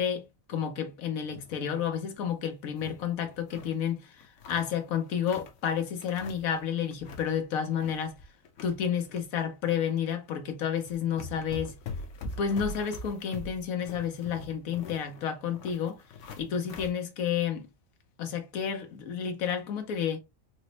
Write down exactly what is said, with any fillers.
como que en el exterior, o a veces como que el primer contacto que tienen hacia contigo parece ser amigable. Le dije, pero de todas maneras tú tienes que estar prevenida porque tú a veces no sabes, pues no sabes con qué intenciones a veces la gente interactúa contigo y tú sí tienes que, o sea, que literal, ¿cómo te diré?